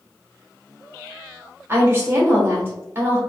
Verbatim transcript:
I understand all that, and I'll